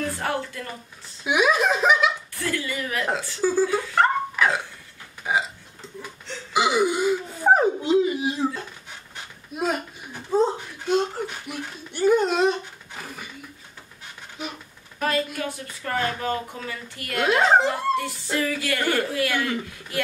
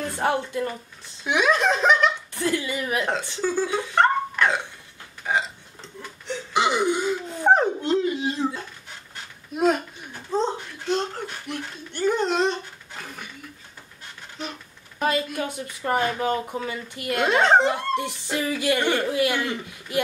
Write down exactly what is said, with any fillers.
Det finns alltid något i livet. Like och subscribe och kommentera för att det suger er, er